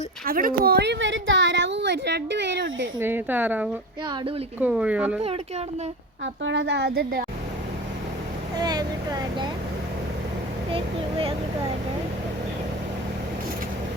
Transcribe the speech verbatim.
അവിടെ കോഴി വരും താറാവും വരും രണ്ടുപേരുണ്ട്. താറാവ് കോഴികള് അപ്പോൾ അതുണ്ട്.